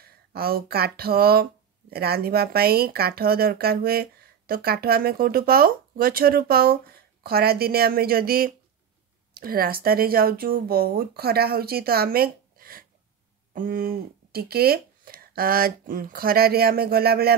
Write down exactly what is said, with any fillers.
आउ काठ रांधिबा पई काठ दरकार हुए तो काठ आमे कोठु पाऊ गछरु पाऊ खरा दिने आमे जदी रास्ता रे जाउचू बहुत खरा होची तो आमे टिके खरा रे आमे गला बेले